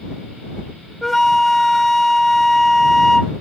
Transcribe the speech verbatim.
(no speech)